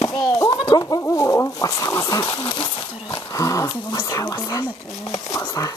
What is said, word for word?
وسع وسع. وسع وسع.